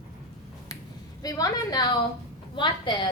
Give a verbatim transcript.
We want to know what the